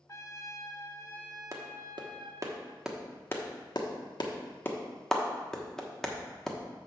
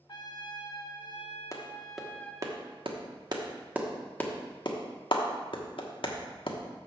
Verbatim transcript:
(no speech)